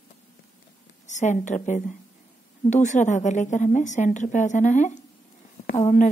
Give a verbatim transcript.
Centre पे दूसरा धागा लेकर हमें सेंटर पे आ जाना है। अब हमने